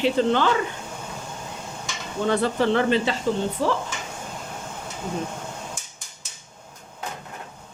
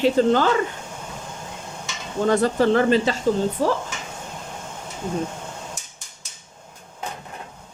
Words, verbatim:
ناحية النار وانا ظابطه النار من تحت ومن فوق.